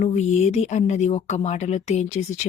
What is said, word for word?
నువ్వు ఏది అన్నది ఒక్క మాటలో తేల్చేసి